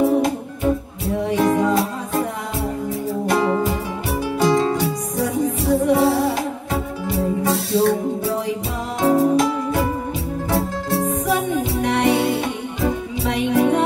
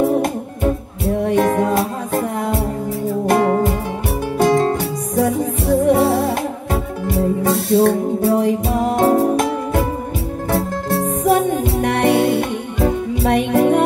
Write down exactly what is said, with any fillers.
đời gió sao xuân xưa mình chung đôi bóng xuân này mình